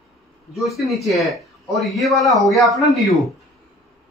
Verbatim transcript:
जो इसके नीचे है, और ये वाला हो गया अपना न्यू।